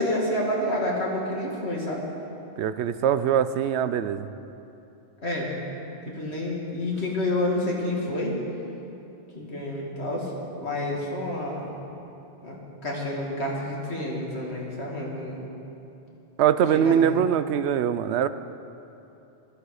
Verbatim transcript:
Assim, avaliado, acabou que nem foi, sabe? Pior que ele só viu assim, ah, beleza. É, tipo, nem. E quem ganhou, eu não sei quem foi. Quem ganhou e tal. Mas foi uma. Uma caixinha de cartas de triângulo também, sabe? Eu também não me lembro não quem ganhou, mano. Era